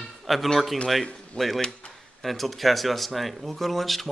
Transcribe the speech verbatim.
I've been working late lately, and I told Cassie last night, we'll go to lunch tomorrow.